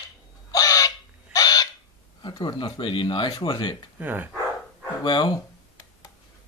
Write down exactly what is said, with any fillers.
That was not very nice, was it? Yeah. Well,